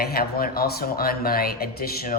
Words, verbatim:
I have one also on my additional